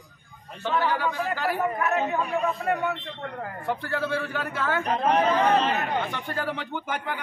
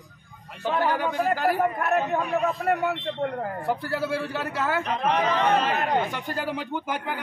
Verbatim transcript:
Sir हम अपने कसम खा रहे हैं कि हम लोग अपने मन से बोल रहे हैं। सबसे ज्यादा बेरोजगारी कहाँ है? सबसे ज्यादा मजबूत भाजपा